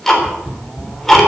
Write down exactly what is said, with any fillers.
(no speech)